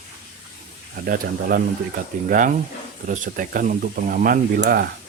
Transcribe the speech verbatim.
Ada cantolan untuk ikat pinggang, terus setekan untuk pengaman bila